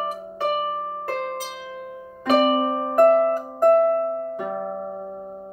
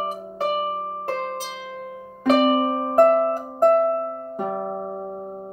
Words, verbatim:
(no speech)